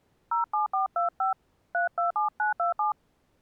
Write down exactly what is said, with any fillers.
(no speech)